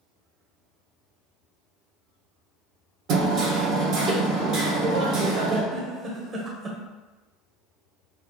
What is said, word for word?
(no speech)